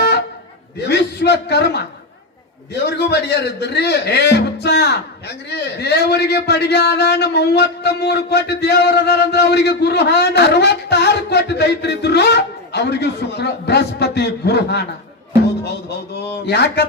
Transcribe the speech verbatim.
ವಿಶ್ವಕರ್ಮ ದೇವರಿಗೂ ಬಡಿಯಾರ ಇದ್ರಿ ಏ ಹುಚ್ಚ ಹೆಂಗ್ರಿ ದೇವರಿಗೆ ಬಡಿಯಾದ ನಮ್ಮ ಮೂವತ್ತ ಮೂರು ಕೋಟಿ ದೇವರದಾರಂದ್ರ ಅವರಿಗೆ ಗುರುಹಾನ ಅರವತ್ತಾರು ಕೋಟಿ ದೈತ್ರಿದ್ರು ಅವರಿಗೆ ಶುಕ್ರ ಬೃಹಸ್ಪತಿ ಗುರುಹಾನ ಹೌದು ಹೌದು ಹೌದು ಯಾಕ